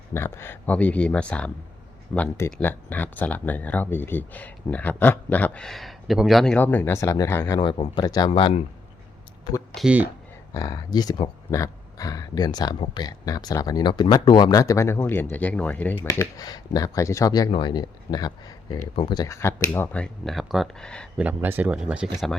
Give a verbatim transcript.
นะครับเพราะ วี พี มาสามวันติดแล้วนะครับสลับในรอบ วี พี นะครับอ่ะนะครับเดี๋ยวผมย้อนอีกรอบหนึ่งนะสลับในทางฮานอยผมประจำวันพุธที่ยี่สิบหกนะครับเดือนสาม หก แปดนะครับสลับวันนี้เนาะเป็นมัดรวมนะแต่ว่าในห้องเรียนจะแยกหน่อยให้ได้มาเช่นนะครับใครที่ชอบแยกหน่อยเนี่ยนะครับเออผมก็จะคัดเป็นรอบให้นะครับก็เวลาผมไล่สะดวกให้มาเช่นก็สามารถ